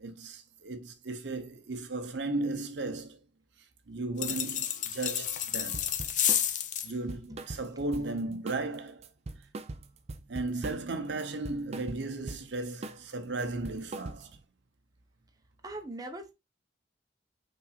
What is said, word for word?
It's it's if a, if a friend is stressed, you wouldn't judge them, you'd support them, right? And self-compassion reduces stress surprisingly fast. I have never